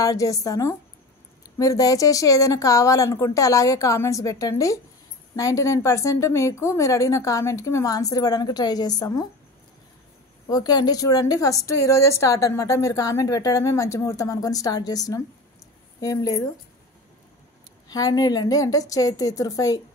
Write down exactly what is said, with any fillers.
Start చేస్తాను. మీరు దయచేసి ఏదైనా కావాలనుకుంటే అలాగే కామెంట్స్ పెట్టండి. నైంటీ నైన్ పర్సెంట్ మీకు మీరు అడిగిన కామెంట్కి మేము ఆన్సర్ ఇవ్వడానికి ట్రై చేస్తాము. ఓకే అండి, చూడండి ఫస్ట్ ఈరోజే స్టార్ట్ అనమాట. మీరు కామెంట్ పెట్టడమే మంచి ముహూర్తం అనుకొని స్టార్ట్ చేస్తున్నాం. ఏం లేదు, హ్యాండ్ నీళ్ళు అండి, అంటే చేతి తురుఫై